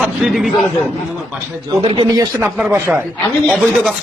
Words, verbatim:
degree কলেজে ওদেরকে নিয়ে এসছেন আপনার বাসায় অবৈধ কাজ